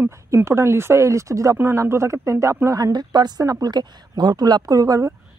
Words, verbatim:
Important list হয়। এই লিষ্টত যদি আপোনাৰ নামটো থাকে তেন্তে আপোনাক হাণ্ড্ৰেড পাৰ্চেণ্ট আপোনালোকে ঘৰটো লাভ কৰিব পাৰিব।